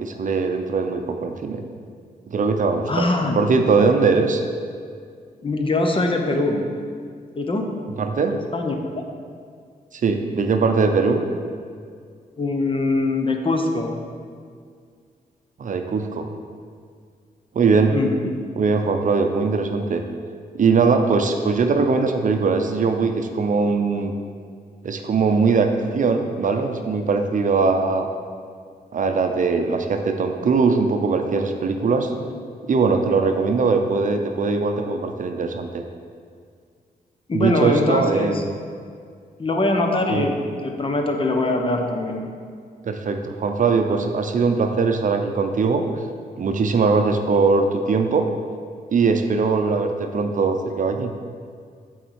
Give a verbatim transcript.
y sale dentro de muy poco en cine. Creo que te va a gustar. Ah, Por cierto, ¿de dónde eres? yo soy de Perú. ¿Y ¿En tú? parte? España. Sí, ¿de qué parte de Perú? Mm, de Cusco. Ah, de Cuzco. Muy bien, muy Mm. bien, Juan Claudio, muy interesante. Y nada, pues, pues yo te recomiendo esa película. Es John Wick, es como un, es como muy de acción, ¿vale? Es muy parecido a, a la de las que hace Tom Cruise, un poco parecidas a esas películas. Y bueno, te lo recomiendo, que puede, te puede igual te puede parecer interesante. Dicho Bueno, esto, eh, entonces, lo voy a anotar y te prometo que lo voy a ver también. perfecto. Juan Flavio, pues ha sido un placer estar aquí contigo. Muchísimas gracias por tu tiempo y espero volver a verte pronto cerca de aquí.